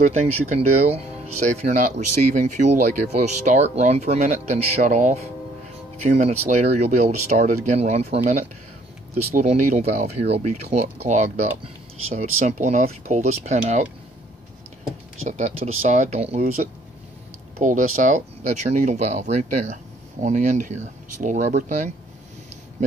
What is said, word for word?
Other things you can do, say if you're not receiving fuel, like if we'll start, run for a minute, then shut off. A few minutes later, you'll be able to start it again, run for a minute. This little needle valve here will be cl clogged up. So it's simple enough. You pull this pin out, set that to the side, don't lose it. Pull this out, that's your needle valve right there on the end here. This little rubber thing.